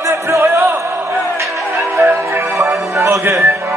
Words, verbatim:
Plus rien. Ok.